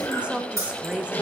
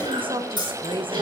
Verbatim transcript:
Self-disclosure.